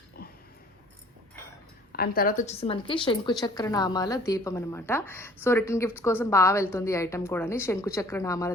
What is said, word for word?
And తర్వాత వచ్చేసి మనకి శంకుచక్ర నామాల దీపం అనమాట. సో రిటర్న్ గిఫ్ట్స్ కోసం బాగా వెళ్తుంది ఈ ఐటమ్ కూడా. శంకుచక్ర నామాల